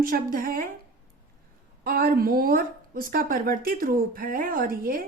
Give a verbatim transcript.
शब्द है और मोर उसका परिवर्तित रूप है और ये